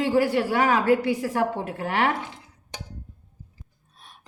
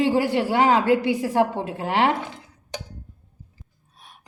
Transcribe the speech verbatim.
கூட சேர்த்துக்கலாம். நான் அப்படியே பீசஸாக போட்டுக்கிறேன்.